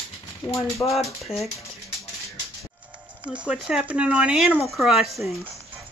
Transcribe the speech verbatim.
one Bob picked. Look what's happening on Animal Crossing.